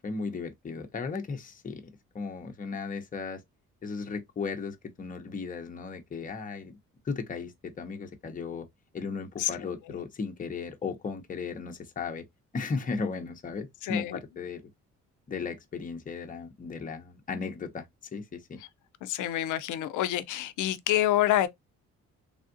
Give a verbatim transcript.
Fue muy divertido. La verdad que sí, es como es una de esas esos recuerdos que tú no olvidas, ¿no? De que, ay, tú te caíste, tu amigo se cayó, el uno empujó al Sí. otro sin querer o con querer, no se sabe. Pero bueno, ¿sabes? Como Sí. parte del de la experiencia y de la de la anécdota. Sí, sí, sí. Sí, me imagino. Oye, ¿y qué hora